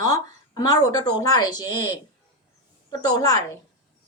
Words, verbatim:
နော်အမတို့တော်တော်လှတယ်ရှင်တော်တော်လှတယ်